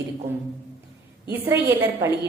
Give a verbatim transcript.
இருக்கும். இஸ்ரவேலர் பலியிட